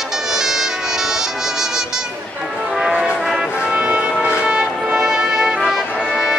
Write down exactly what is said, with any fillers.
(no speech)